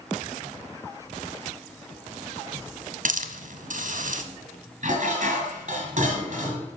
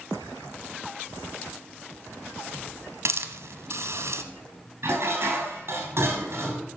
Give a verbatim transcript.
(no speech)